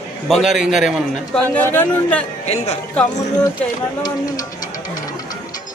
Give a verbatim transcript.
బంగారు గింగారు ఏమన్నా బంగారుగానే ఉండే కమ్ములు చైనాలో అన్నీ